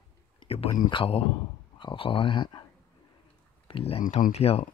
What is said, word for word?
อยู่บนเขาเขาคอนะฮะเป็นแหล่งท่องเที่ยว